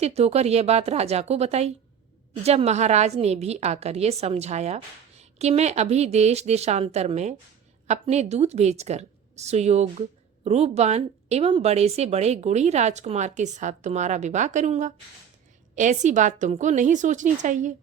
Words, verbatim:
चिंतित होकर यह बात राजा को बताई। जब महाराज ने भी आकर ये समझाया कि मैं अभी देश देशांतर में अपने दूत भेजकर सुयोग, रूपवान एवं बड़े से बड़े गुणी राजकुमार के साथ तुम्हारा विवाह करूंगा, ऐसी बात तुमको नहीं सोचनी चाहिए।